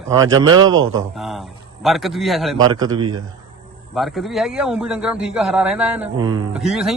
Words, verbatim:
ਹਾਂ ਜੰਮਿਆ ਵਾ ਬਹੁਤ ਆ। ਹਾਂ ਬਰਕਤ ਵੀ ਹੈ ਸਾਲੇ, ਬਰਕਤ ਵੀ ਹੈ, ਬਰਕਤ ਵੀ ਹੈਗੀ ਆ। ਉਹ ਵੀ ਡੰਗਰਾਂ ਨੂੰ ਠੀਕ ਆ, ਹਰਾ ਰਹਿੰਦਾ ਐਨ। ਅਖੀਰ ਸਹੀ